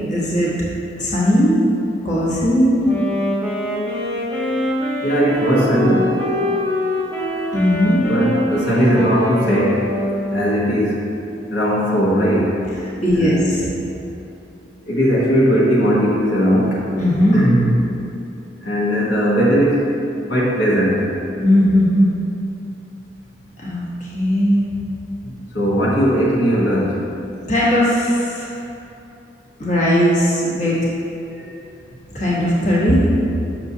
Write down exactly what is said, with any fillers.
Is it sine, cosine? Yeah, it was sine. Mm-hmm. But the sun is not the same as it is round four, right? Yes. It is actually twenty-one degrees around. Mm-hmm. And the weather is quite pleasant. Mm-hmm. Okay. So, what you ate in your lunch? Kind of rice with kind of curry.